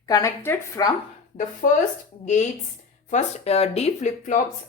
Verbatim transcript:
connected from the first gates, first uh, D flip-flops